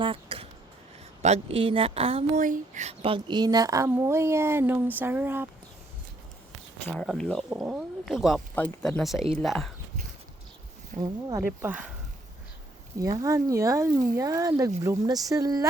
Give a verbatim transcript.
Pag inaamoy, pag inaamoy, anong sarap. Charalo, oh, kagwapag ta na sa ila. Oh, ari pa. Yan, yan, yan. Nag-bloom na sila.